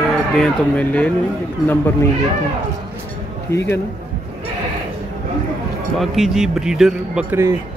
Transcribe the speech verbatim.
दें तो मैं ले लूँ, नंबर नहीं देते, ठीक है ना। बाकी जी ब्रीडर बकरे